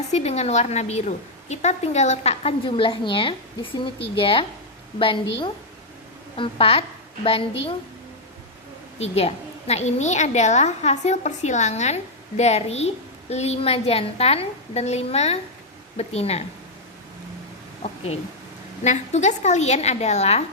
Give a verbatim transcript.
masih dengan warna biru. Kita tinggal letakkan jumlahnya. Di sini tiga banding empat banding tiga. Nah, ini adalah hasil persilangan dari lima jantan dan lima betina. Oke. Nah, tugas kalian adalah